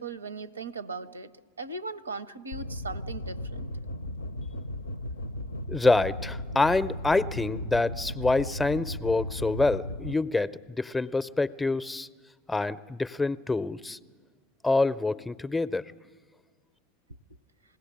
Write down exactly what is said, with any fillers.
When you think about it. Everyone contributes something different. Right. And I think that's why science works so well. You get different perspectives and different tools all working together.